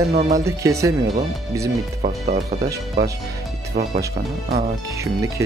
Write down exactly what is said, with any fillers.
Ben normalde kesemiyorum. Bizim ittifakta arkadaş, baş ittifak başkanı. Aa, şimdi